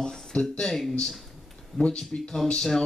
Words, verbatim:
the things which become sound